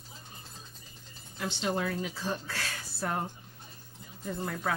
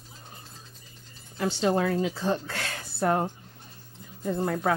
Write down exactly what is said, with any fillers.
I'm still learning to cook, so this is my broccoli.